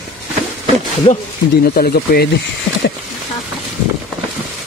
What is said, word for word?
Hala, hindi na talaga pwede.